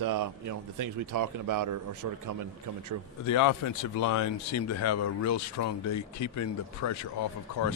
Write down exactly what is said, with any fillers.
uh, you know, the things we're talking about are, are sort of coming coming true. The offensive line seemed to have a real strong day keeping the pressure off of Carson.